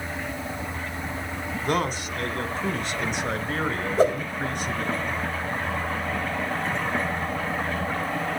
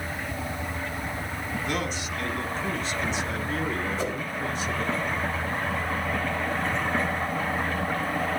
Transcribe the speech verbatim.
Thus, a Yakutsk in Siberia would be possible.